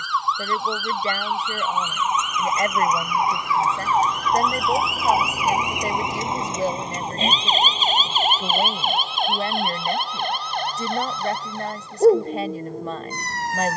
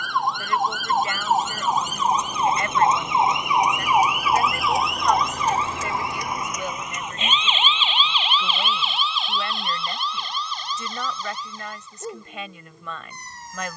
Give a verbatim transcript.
So we go with the answer of the everyone. Then we go to counseling to say with you his will never need to Gawain, who am your nephew, did not recognize this companion of mine. My